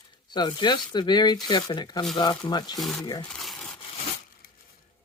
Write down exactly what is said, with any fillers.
So just the very tip and it comes off much easier.